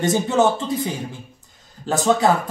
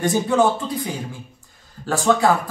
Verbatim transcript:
Ad esempio l'otto ti fermi, la sua carta